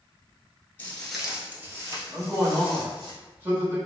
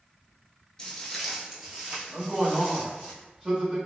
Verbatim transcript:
I'm going on so that the